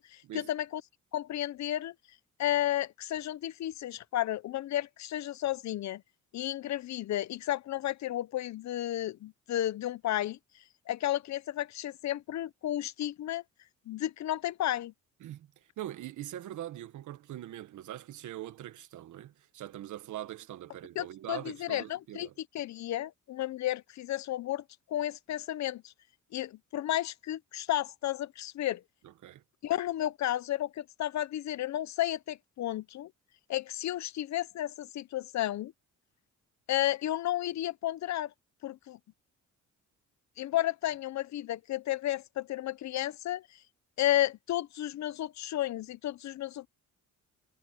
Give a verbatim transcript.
que eu também consigo compreender uh, que sejam difíceis. Repara, uma mulher que esteja sozinha e engravida e que sabe que não vai ter o apoio de, de, de um pai, aquela criança vai crescer sempre com o estigma de que não tem pai. Não, isso é verdade e eu concordo plenamente, mas acho que isso já é outra questão, não é? Já estamos a falar da questão da parentalidade. O que eu estou a dizer é, não criticaria uma mulher que fizesse um aborto com esse pensamento. E, por mais que gostasse, estás a perceber? Okay. Eu, no meu caso, era o que eu te estava a dizer. Eu não sei até que ponto é que se eu estivesse nessa situação, uh, eu não iria ponderar. Porque, embora tenha uma vida que até desse para ter uma criança, uh, todos os meus outros sonhos e todos os meus outros